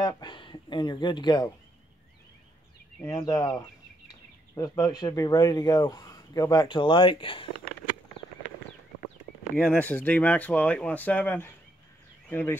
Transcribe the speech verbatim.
and you're good to go. And uh, this boat should be ready to go go back to the lake. Again, this is D Maxwell eight one seven. Going to be